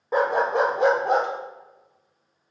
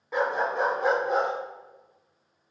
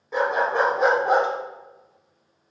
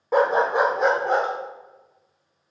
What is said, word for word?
(no speech)